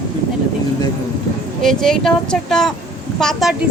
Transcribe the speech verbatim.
এটা দেখি, এই যে এটা হচ্ছে একটা পাতা